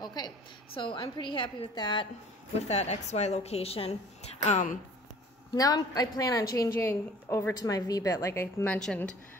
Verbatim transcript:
Okay, so I'm pretty happy with that, with that X Y location. Um, now I'm, I plan on changing over to my V-bit like I mentioned